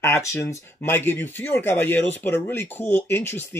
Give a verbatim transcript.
actions might give you fewer caballeros, but a really cool, interesting